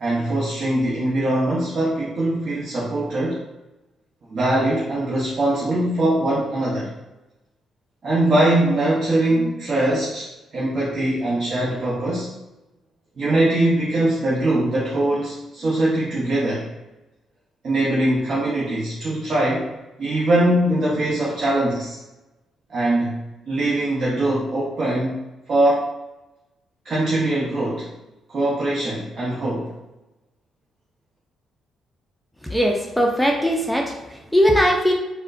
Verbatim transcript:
and fostering the environments where people feel supported, valued, and responsible for one another. And by nurturing trust, empathy, and shared purpose, unity becomes the glue that holds society together, enabling communities to thrive even in the face of challenges and leaving the door open for continual growth, cooperation, and hope. Yes, perfectly said. Even I feel